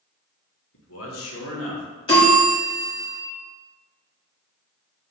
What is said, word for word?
It was, sure enough.